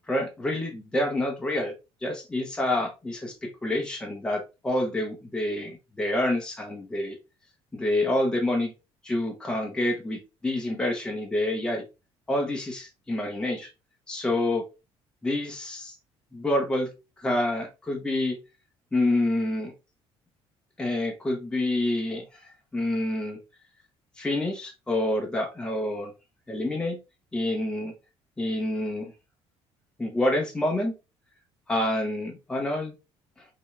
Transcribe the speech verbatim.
Re- really they're not real. Just it's a it's a speculation that all the the the earns and the the all the money you can get with this inversion in the A I, all this is imagination. So this bubble ca- could be mm, uh, could be mm, finished or the, or eliminate in in what else moment, and and all